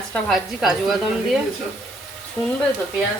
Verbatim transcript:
মাছটা ভাজছি কাজু বাদাম দিয়ে। শুনবে তো পেঁয়াজ